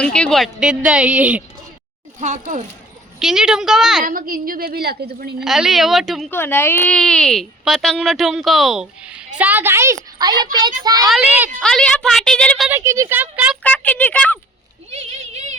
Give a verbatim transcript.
અંકે ગોટતી જ નહીં ઠાકોર કિંજુ ઠુમકો માર આમાં કિંજુ બેબી લખે તો પણ અલી એવો ઠુમકો નહીં પતંગનો ઠુમકો સા ગાઈસ આયા પેજ સા અલી અલી આ ફાટી જલી પતંગ કિંજુ કાપ કાપ કાપ કિંજુ કાપ